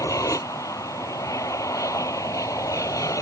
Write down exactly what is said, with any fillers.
(no speech)